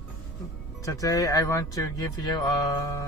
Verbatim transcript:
Today I want to give you a